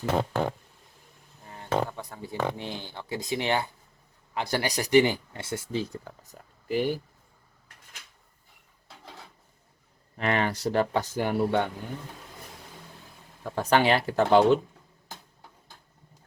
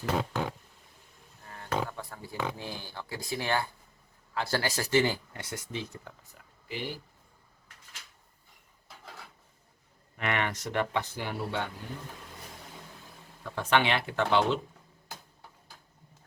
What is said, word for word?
Nah, kita pasang di sini nih. Oke, di sini ya. Adsen S S D nih, S S D kita pasang. Oke. Nah, sudah pas dengan lubangnya. Kita pasang ya, kita baut.